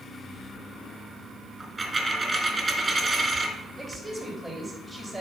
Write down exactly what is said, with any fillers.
"Excuse me, please," she said.